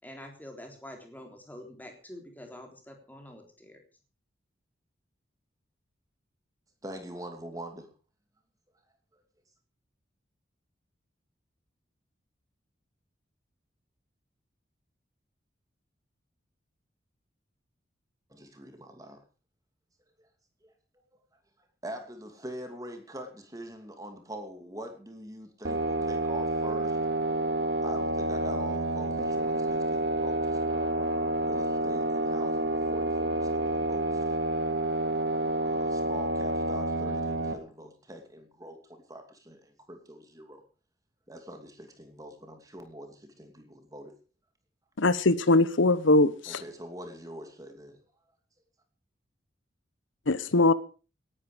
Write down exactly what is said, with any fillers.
And I feel that's why Jerome was holding back too, because all the stuff going on with the tariffs. Thank you, wonderful Wanda. I'll just read them out loud. After the Fed rate cut decision on the poll, what do you think will take off first? I don't think I got all the votes. twenty sixteen votes. Real estate and housing, forty-four percent of the votes. Uh, small cap stocks, thirty-two percent of the votes. Tech and growth, twenty-five percent. And crypto, zero. That's under sixteen votes, but I'm sure more than sixteen people have voted. I see twenty-four votes. Okay, so what does yours say then? It's small.